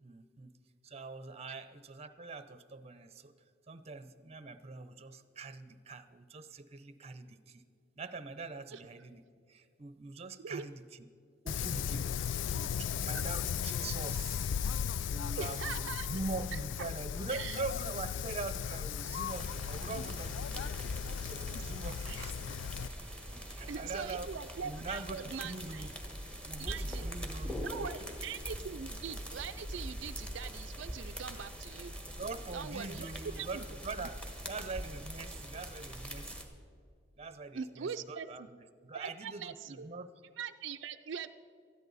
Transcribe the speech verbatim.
Mhm. So I was I it was actually out of stubbornness. So sometimes me and my brother would just carry the car, we would just secretly carry the key. That time my dad had to be hiding the key. We we would just carry the key, open the gate, my dad would chase us. We will have we will zoom off inside. Like, we don't, we don't even know our stayed out inside. We will zoom off inside. We don't even like zoom off. And So then if uh, you are we will clever, now go to that was man. Kuru. We will go to Imagine. Kuru Road. No worry. Anything you did, anything you did to daddy is going to return back to you. God Don't forbid, oh, worry. God, brother, that's why there's mercy. That's why there's mercy. That's why there's Who mercy. is God will have mercy? mercy? Because I Better did those mercy. things not. Imagine you are, you are